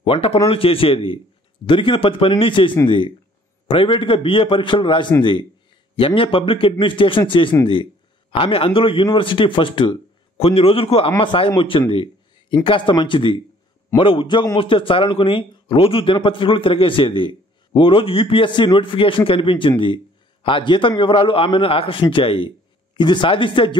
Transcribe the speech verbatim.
వంట పనులు చేసేది. దొరికిన ప్రతి పనిని చేసింది. ప్రైవేటుగా బిఏ పరీక్షలు రాసింది. ఎంఏ పబ్లిక్ అడ్మినిస్ట్రేషన్ చేసింది. ఆమె అందులో యూనివర్సిటీ ఫస్ట్. కొన్ని రోజులకు అమ్మ సాయం వచ్చింది. ఇంకాస్త మంచిది. మరో ఉద్యోగం వస్తే చాలనుకుని రోజు దినపత్రికలు తిరగేసేది. ఓ రోజు యూపీఎస్సీ నోటిఫికేషన్ కనిపించింది. ఆ జీతం వివరాలు ఆమెను ఆకర్షించాయి. ఇది సాధిస్తే